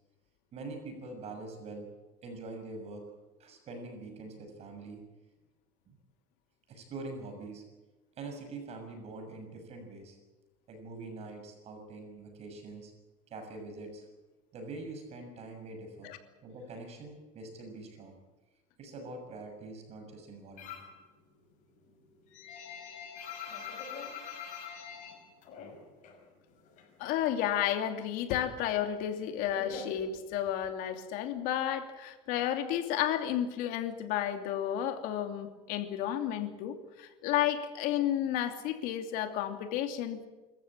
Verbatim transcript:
Many people balance well, enjoying their work, spending weekends with family, exploring hobbies, and a city family bond in different ways, like movie nights, outing, vacations, cafe visits. The way you spend time may differ, but the connection may still be strong. It's about priorities, not just involvement. Uh, yeah, I agree that priorities uh, shapes our lifestyle, but priorities are influenced by the um, environment too. Like in uh, cities, uh, competition